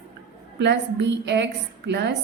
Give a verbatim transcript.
plus bx plus